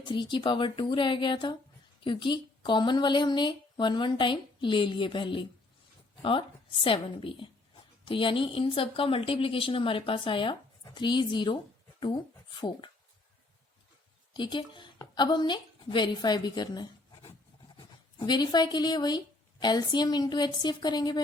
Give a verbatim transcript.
Three की power to रह गया था क्योंकि कॉमन वाले हमने वन वन टाइम ले लिए पहले, और सेवन भी है, तो यानी इन सब का मल्टीप्लीकेशन हमारे पास आया थ्री जीरो टू फोर। ठीक है, अब हमने वेरीफाई भी करना है। वेरीफाई के लिए वही एलसीएम इंटू एचसीएफ करेंगे।